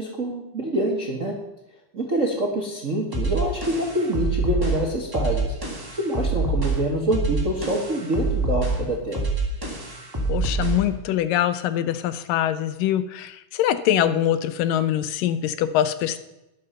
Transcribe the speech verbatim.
risco brilhante, né? Um telescópio simples, eu acho que já permite ver melhor essas fases, que mostram como Vênus orbita o Sol por dentro da órbita da Terra. Poxa, muito legal saber dessas fases, viu? Será que tem algum outro fenômeno simples que eu posso